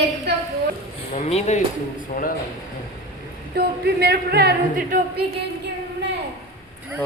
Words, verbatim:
ਇੱਕ ਤਾਂ ਮੰਮੀ ਦਾ ਸੂਟ ਸੋਹਣਾ ਲੱਗਦਾ। ਟੋਪੀ ਮੇਰੇ ਭਰਾ ਨੂੰ ਤੇ ਟੋਪੀ ਕਿਵੇਂ ਕਿਵੇਂ ਬਣਾਇਆ